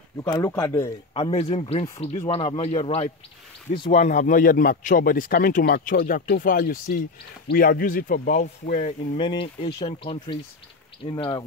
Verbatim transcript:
You can look at the amazing green fruit. This one have not yet ripe. This one have not yet matured, but it's coming to mature. Jack Topher, you see, we have used it for biofuel in many Asian countries. In uh,